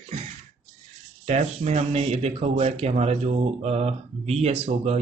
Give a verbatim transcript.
tabs में हमने ये देखा हुआ है कि हमारा जो वी एस होगा